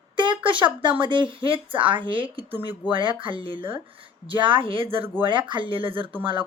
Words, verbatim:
प्रत्येक शब्दामध्ये हेच आहे की तुम्ही गोळ्या खाल्लेलं जे आहे, जर गोळ्या खाल्लेलं जर तुम्हाला